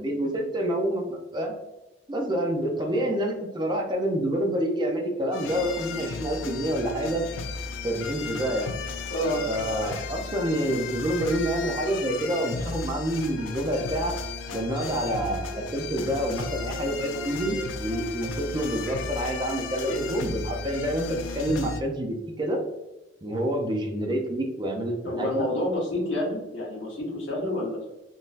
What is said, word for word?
وست موهبة. بس بقى الطبيعي ان انا كنت بروح اكلم ديفلوبر يجي يعمل لي الكلام ده واخد مني عشرين ألف جنيه ولا حاجه في الرينج ده يعني. اه اصلا الديفلوبر لما يعمل حاجه زي كده ومش هاخد معاه ربع ساعه لما اقعد على السيرفر ده ومثلا اي حاجه بقت تيجي ويوصف له بالظبط انا عايز اعمل كذا ايه حرفيا زي ما انت بتتكلم مع شات جي بي تي كده وهو بيجنريت ليك ويعمل لك. الموضوع بسيط يعني يعني بسيط وسهل ولا